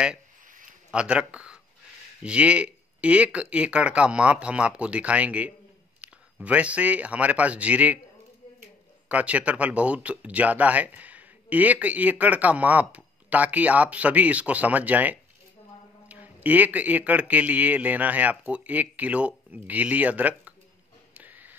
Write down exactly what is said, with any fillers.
अदरक, ये एक एकड़ का माप हम आपको दिखाएंगे। वैसे हमारे पास जीरे का क्षेत्रफल बहुत ज़्यादा है, एक एकड़ का माप, ताकि आप सभी इसको समझ जाएं। एक एकड़ के लिए लेना है आपको एक किलो गीली अदरक,